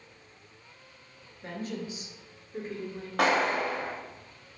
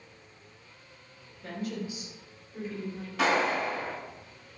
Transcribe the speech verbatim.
Vengeance, repeated Lane.